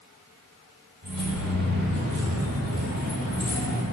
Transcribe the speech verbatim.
(no speech)